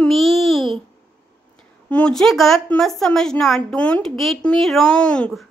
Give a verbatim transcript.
मी। मुझे गलत मत समझना, डोंट गेट मी रॉन्ग।